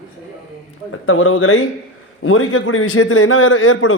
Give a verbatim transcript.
இரத்த உறவுகளை முறிக்கக்கூடிய விஷயத்தில் என்ன ஏற்படும்?